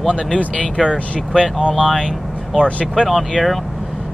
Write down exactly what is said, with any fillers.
One of the news anchors, she quit online, or she quit on air